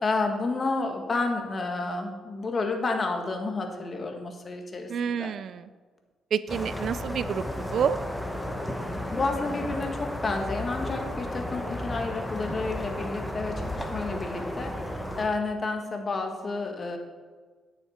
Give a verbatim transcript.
Eee, bunu ben, eee, bu rolü ben aldığımı hatırlıyorum o süre içerisinde. Hımm. Peki, ne nasıl bir gruptu bu? Bu aslında birbirine çok benzeyen ancak birtakım ikna yapılarıyla birlikte ve çatışmayla birlikte, eee, nedense bazı, ııı